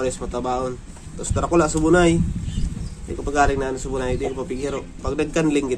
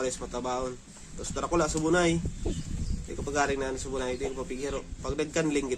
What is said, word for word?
Pares matabaon. Tapos tarakula subunay. Di ko pagaring na subunay, di ko papigiro. Pag nagkanling